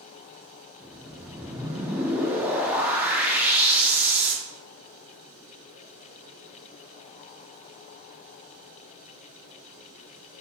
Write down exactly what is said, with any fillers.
(no speech)